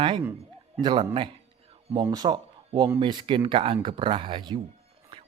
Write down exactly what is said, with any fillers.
Aing nyeleneh, mongso wong miskin kaanggep rahayu.